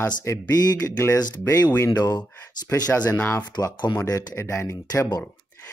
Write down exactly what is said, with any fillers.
has a big glazed bay window, spacious enough to accommodate a dining table.